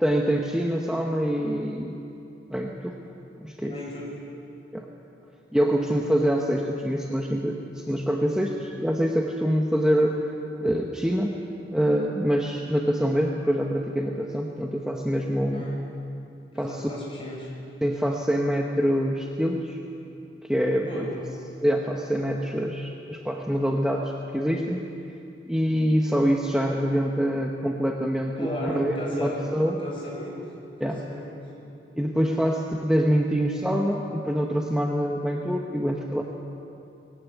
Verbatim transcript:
Tem, tem piscina, sauna e bem, tudo. Acho que é isso. Yeah. E é o que eu costumo fazer à sexta, costumo ir segundas, quinta- segundas, quartas e sextas. E à sexta costumo fazer eh, piscina, eh, mas natação mesmo, porque eu já pratiquei natação, portanto eu faço mesmo, Tu faço, fazes piscinas? sim, faço cem metros estilos, que é, pronto, Ui, faço, yeah, faço cem metros as, as quatro modalidades que existem, e só isso já rebenta completamente o claro, cardio de uma cansa, pessoa. cansa muito. Yeah. Cansa muito. E depois faço tipo dez minutinhos de sauna e depois na outra semana banho turco e o intercalado.